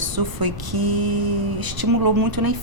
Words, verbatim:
Isso foi que estimulou muito na infância.